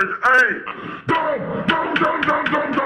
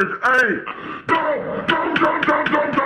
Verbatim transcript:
Hey, don't, don't, don't, don't, don't, don't.